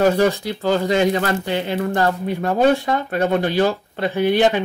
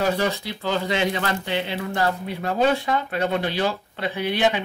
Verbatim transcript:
los dos tipos de diamante en una misma bolsa, pero bueno, yo preferiría que